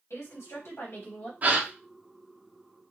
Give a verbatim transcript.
It is constructed by making one